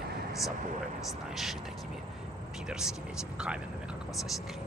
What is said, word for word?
заборами, знаешь, и такими пидорскими этими каменными, как в Assassin's Creed.